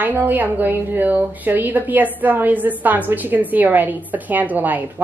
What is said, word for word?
Finally, I'm going to show you the pièce de résistance, which you can see already. It's the candlelight.